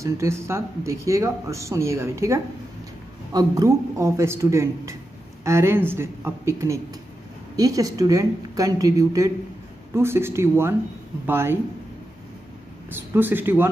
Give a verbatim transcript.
Sentence के साथ देखिएगा और सुनिएगा भी, ठीक है। A group of student arranged a picnic, each student contributed to sixty one by two sixty one